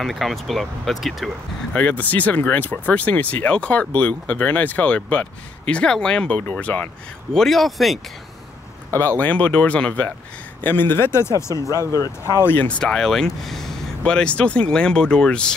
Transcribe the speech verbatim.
in the comments below. Let's get to it. I got the C seven Grand Sport. First thing we see, Elkhart blue, a very nice color, but he's got Lambo doors on. What do y'all think about Lambo doors on a Vette? I mean, the Vette does have some rather Italian styling, but I still think Lambo doors